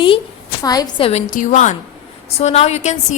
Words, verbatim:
five seventy-one. So now you can see